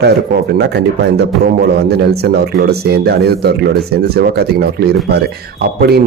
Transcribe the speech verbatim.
இருக்கும் அப்படின்னா கண்டிப்பாக இந்த ப்ரோமோவில் வந்து நெல்சன் அவர்களோட சேர்ந்து அனிருத் அவர்களோட சேர்ந்து சிவகார்த்திகேயன் அவர்கள் இருப்பார். அப்படி